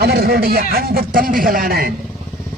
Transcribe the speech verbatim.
அவர்களுடைய அன்பு தம்பிகளான